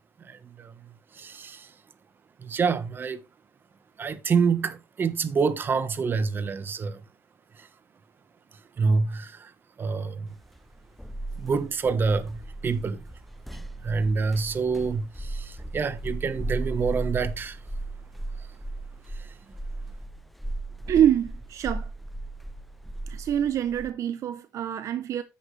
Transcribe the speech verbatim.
And um, yeah, I I think it's both harmful as well as uh, you know uh, good for the people. And uh, so yeah, you can tell me more on that. Sure. So, you know, gendered appeal for uh, and fear.